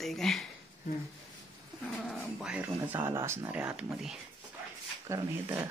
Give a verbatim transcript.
वाटतंय काय बाहेरूनच आला असणार आहे आतमध्ये, कारण हे तर